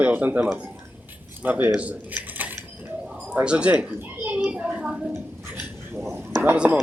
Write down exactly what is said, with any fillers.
ten temat na wyjeździe. Także dzięki. No, bardzo mądre.